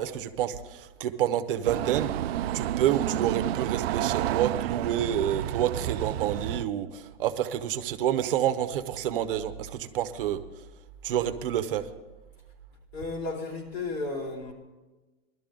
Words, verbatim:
Est-ce que tu penses que pendant tes vingtaines, tu peux ou tu aurais pu rester chez toi, cloué, euh, cloîtré dans ton lit ou à faire quelque chose chez toi, mais sans rencontrer forcément des gens? Est-ce que tu penses que tu aurais pu le faire? Euh, la vérité, euh,